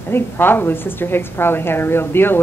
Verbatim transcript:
I think probably Sister Hicks probably had a real deal with